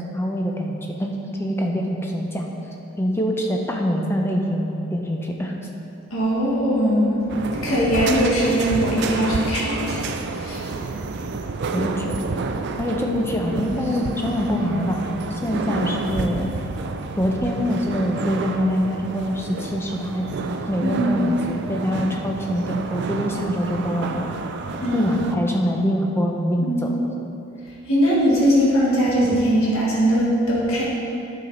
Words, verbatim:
安慰的感觉，这个感觉很平价，很优质的大米饭类型电视剧。哦，可以啊，这个是在某地方上看。我也觉得，而且这部剧好像在上海播完了，现在是昨天我记得我记得他应该说十七十八集，每个人都被大家超前点播，就一下周就播完了，立马拍上来，立马播，立马走。哎，那你最近放假这几天，你是打算都都看